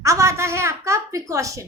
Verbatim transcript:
अब आता है आपका प्रिकॉशन।